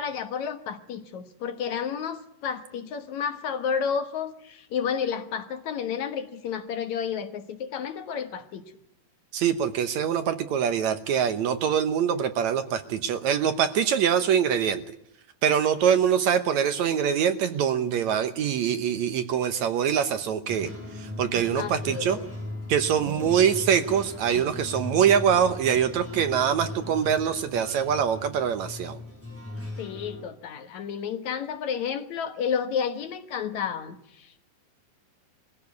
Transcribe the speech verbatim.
allá por los pastichos, porque eran unos pastichos más sabrosos y bueno, y las pastas también eran riquísimas, pero yo iba específicamente por el pasticho. Sí, porque esa es una particularidad que hay. No todo el mundo prepara los pastichos. El- los pastichos llevan sus ingredientes, pero no todo el mundo sabe poner esos ingredientes donde van y, y- y- y con el sabor y la sazón que es. Porque hay unos Así es. pastichos que son muy secos, hay unos que son muy aguados y hay otros que nada más tú con verlos se te hace agua la boca, pero demasiado. Sí, total. A mí me encanta, por ejemplo, eh, los de allí me encantaban.